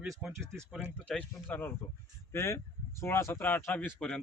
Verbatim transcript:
वीस पंचवीस तीस पर्यंत चाळीस पर्यंत चालणार होतो ते सोळा सतरा अठरा वीस पर्यंत